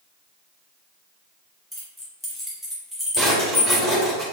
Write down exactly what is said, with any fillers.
(no speech)